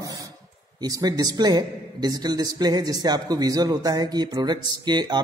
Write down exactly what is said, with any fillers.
इसमें डिस्प्ले है, digital display है, जिससे आपको विजुअल होता है कि ये प्रोडक्ट्स के आप